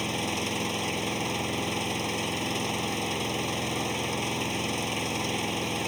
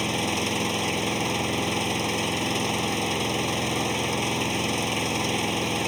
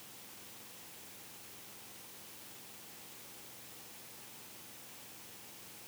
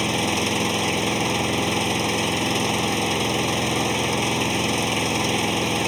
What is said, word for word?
(no speech)